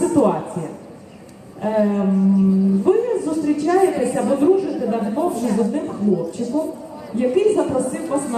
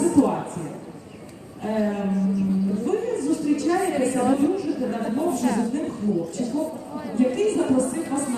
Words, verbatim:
Ситуація. Ем, ви зустрічаєтеся або дружите давно вже з одним хлопчиком, який запросив вас на